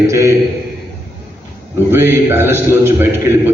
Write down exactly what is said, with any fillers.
అయితే నువ్వే ఈ ప్యాలెస్లోంచి బయటకు వెళ్ళిపోయి